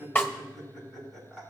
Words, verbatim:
(no speech)